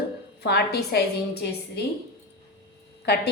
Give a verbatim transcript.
forty size ఇంచెస్ది cutting